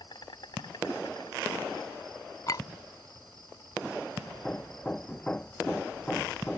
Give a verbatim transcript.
(no speech)